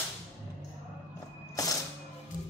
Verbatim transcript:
(no speech)